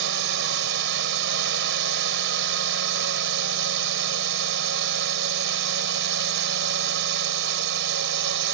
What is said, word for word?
(no speech)